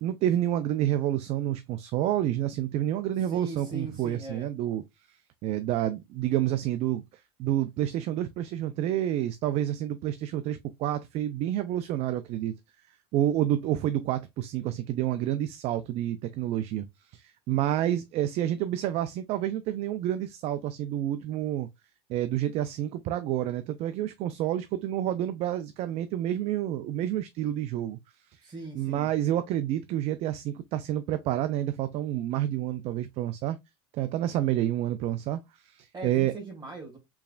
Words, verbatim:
não teve nenhuma grande revolução nos consoles, né? Assim, não teve nenhuma grande revolução sim, sim, como foi, sim, assim, é. né? Do, é, da, digamos assim, do, do PlayStation dois para o PlayStation três, talvez assim, do PlayStation três para o quatro, foi bem revolucionário, eu acredito. Ou, ou, do, ou foi do quatro para o cinco, assim, que deu um grande salto de tecnologia. Mas, é, se a gente observar assim, talvez não teve nenhum grande salto, assim, do último, é, do G T A cinco para agora, né? Tanto é que os consoles continuam rodando basicamente o mesmo, o mesmo estilo de jogo. Sim, Mas sim. eu acredito que o G T A cinco está sendo preparado, né? Ainda falta um, mais de um ano, talvez, para lançar. Tá, tá nessa média aí, um ano para lançar. É, é... de maio do